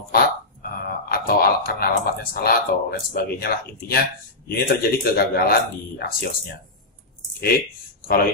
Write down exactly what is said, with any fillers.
kontak uh, atau al karena alamatnya salah atau lain sebagainya lah. Intinya ini terjadi kegagalan di Axios-nya. Oke, okay. Kalau